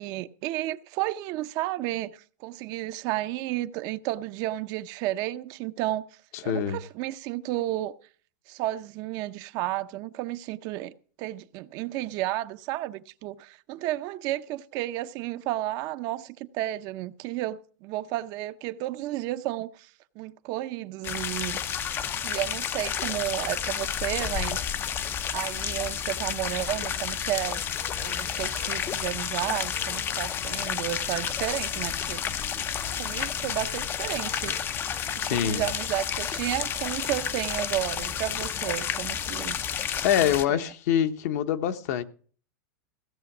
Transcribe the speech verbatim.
E, e foi indo, sabe? Consegui sair e todo dia é um dia diferente, então eu nunca Sei. me sinto sozinha de fato, eu nunca me sinto entedi- entediada, sabe? Tipo, não teve um dia que eu fiquei assim, falar, ah, nossa, que tédio, o que eu vou fazer? Porque todos os dias são muito corridos e, e eu não sei como é pra você, mas aí onde você tá morando, como que é os seus ciclos de amizade, como que tá sendo essa diferença, né? Porque comigo foi bastante diferente o tipo de Sim. amizade que eu tinha com o que eu tenho agora. E pra você, como que... É, eu acho que, que muda bastante.